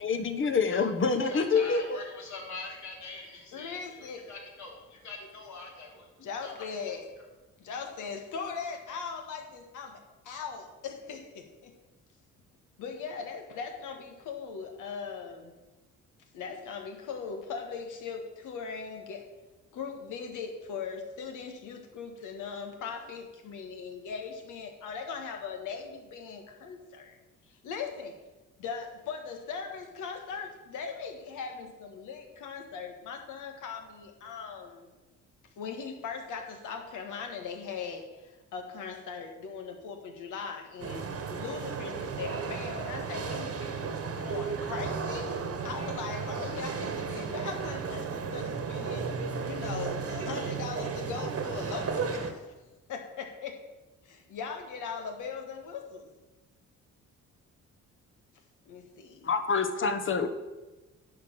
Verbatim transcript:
Baby girl. Working with somebody, goddamn. Listen. You got to know. You got to know how I got work. Joe said, Joe said, screw that. I don't like this. I'm out. But yeah, that's that's gonna be cool. Um, that's gonna be cool. Public ship touring, get group visit for students, youth groups, and nonprofit community engagement. Oh, they're gonna have a Navy band concert. Listen. The, for the service concerts, they be having some lit concerts. My son called me um when he first got to South Carolina. They had a concert during the Fourth of July, and Ludacris was there. Man, when I say he was going crazy, I was like, oh, y'all got you know, hundred dollars to go to a local. Y'all get all the bells and whistles. Let me see. My first concert